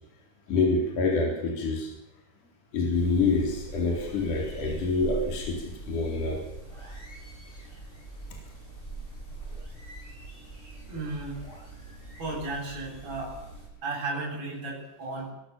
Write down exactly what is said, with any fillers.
maybe pride and prejudice. It's been years, and I feel like I do appreciate it more now. Mm, oh, Jackson, uh, I haven't read that on